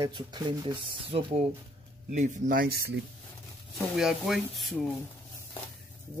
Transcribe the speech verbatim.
to clean this zobo leaf nicely. So we are going to